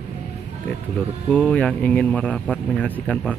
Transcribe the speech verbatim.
Oke, dulurku yang ingin merapat menyaksikan